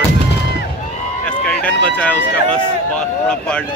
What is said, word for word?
skeleton बचा है उसका बस थोड़ा पार्ट